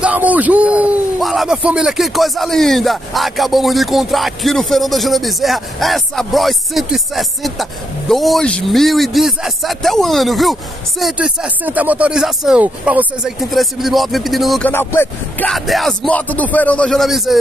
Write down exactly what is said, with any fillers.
Tamo junto! Olha lá, minha família, que coisa linda! Acabamos de encontrar aqui no Feirão da Joana Bezerra essa Bros cento e sessenta dois mil e dezessete é o ano, viu? cento e sessenta motorização. Pra vocês aí que tem interesse de moto, vem pedindo no canal, cadê as motos do Feirão da Joana Bezerra?